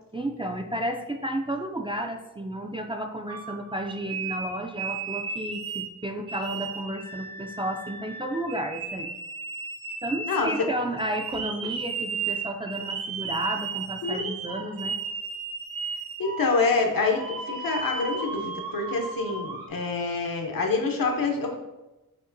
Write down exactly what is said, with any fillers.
Então, e parece que tá em todo lugar, assim. Ontem eu tava conversando com a Gi na loja, ela falou que, que pelo que ela anda conversando com o pessoal, assim, tá em todo lugar isso aí. Então, não, não sei se é a economia, que o pessoal tá dando uma segurada com o passar dos anos, né? Então, é, aí fica a grande dúvida, porque assim, é, ali no shopping eu